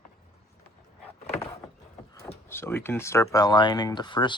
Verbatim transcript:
So we can start by lining the first